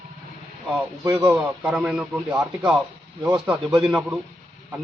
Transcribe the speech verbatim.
ఉపయోగకరమైనటువంటి ఆర్థిక వ్యవస్థ దెబ్బతిన్నప్పుడు